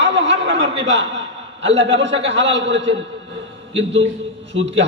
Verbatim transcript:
আল্লাহ ব্যবসাকে হালাল করেছেন, কিন্তু সুদকে